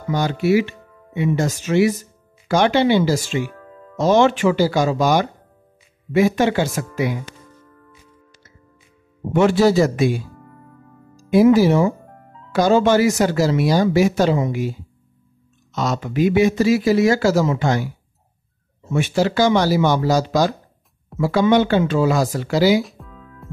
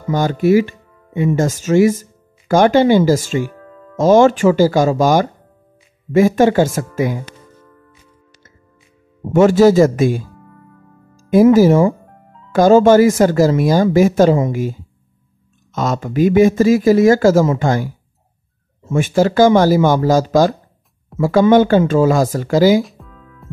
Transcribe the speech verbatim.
Market, industries, cotton industry और छोटे कारोबार बेहतर कर सकते हैं। बुर्ज जद्दी, इन दिनों कारोबारी सरगर्मियां बेहतर होंगी। आप भी बेहतरी के लिए कदम उठाएं। मुश्तरका माली मामलात पर मुकम्मल कंट्रोल हासिल करें।